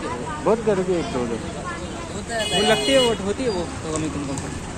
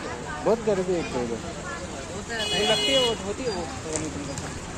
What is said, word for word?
बहुत गर्दी है तो उधर। वो लगती है वो होती है वो तुमको